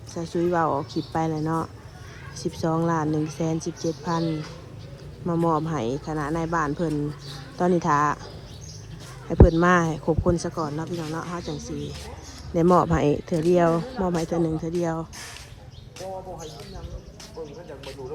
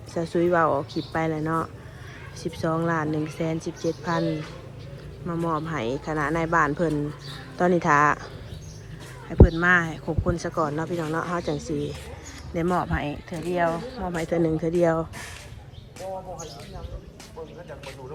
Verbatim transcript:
สะซุยว่าออกคลิปไปเลยเนาะสิบสองล้านหนึ่งแสนสิบเจ็ดพันมามอบให้คณะนายบ้านเพิ่นตอนนี้ท้าให้เพิ่นมาขอบคุณซะก่อนเนาะพี่น้องเนาะเฮาจังสีได้มอบให้เธอเดียวมอบให้เธอหนึ่งเธอเดียว